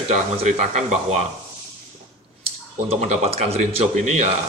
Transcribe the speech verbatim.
sudah menceritakan bahwa untuk mendapatkan dream job ini ya